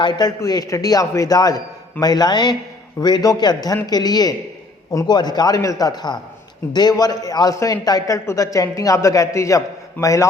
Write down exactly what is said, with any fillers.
Title to study of Vedas, महिलाएं वेदों के अध्ययन के लिए उनको अधिकार मिलता था। दे were also entitled to the chanting of the Gayatri जप, महिलाओं